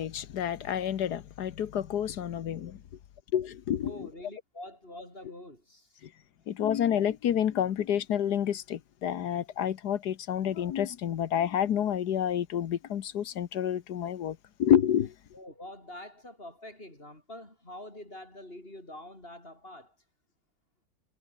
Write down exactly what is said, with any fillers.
that I ended up. I took a course on a whim. Oh, really? What was the goals? It was an elective in computational linguistics that I thought it sounded interesting, but I had no idea it would become so central to my work. Oh, wow, that's a perfect example. How did that lead you down that path?